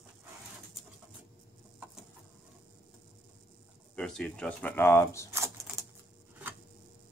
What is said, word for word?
There's the adjustment knobs.